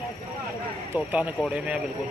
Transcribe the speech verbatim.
तोता ने कोड़े में है बिल्कुल।